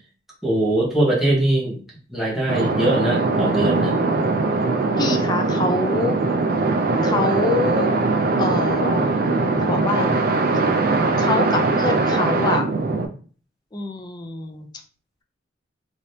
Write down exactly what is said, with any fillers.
โอ้โหทั่วประเทศนี่รายได้เยอะนะต่อเดือนนะพี่คะเขาเขาเอ่อเขาบอกว่าอะไรนะเขากับเพื่อนเขาอ่ะอืม